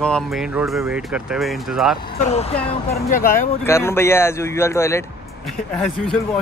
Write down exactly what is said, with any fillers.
हम main road पे wait करते हुए इंतजार। करण भैया as usual toilet as usual